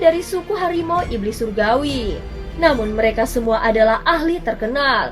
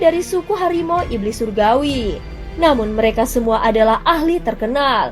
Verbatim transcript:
dari suku harimau iblis surgawi. Namun mereka semua adalah ahli terkenal